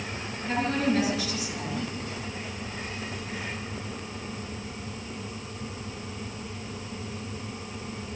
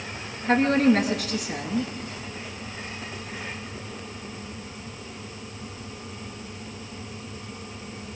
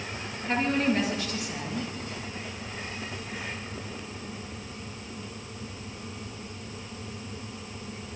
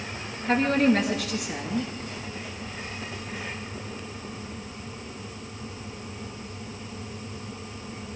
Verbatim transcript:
Have you any message to send?